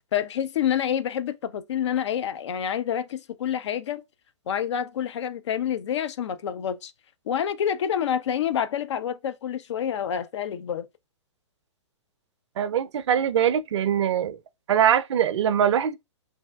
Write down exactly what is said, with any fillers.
فتحس ان انا ايه بحب التفاصيل، ان انا ايه يعني عايزه اركز في كل حاجه، وعايزه اعرف كل حاجه بتتعمل ازاي عشان ما اتلخبطش. وانا كده كده من هتلاقيني بعتلك على الواتساب كل شويه او اسالك برضه. يا بنتي خلي بالك، لان انا عارفه ان لما الواحد